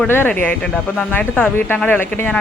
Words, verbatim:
കൂടുതൽ റെഡി ആയിട്ടുണ്ട്. അപ്പോൾ നന്നായിട്ട് തവിയിട്ട് അങ്ങോട്ട് ഇളക്കിയിട്ട് ഞാൻ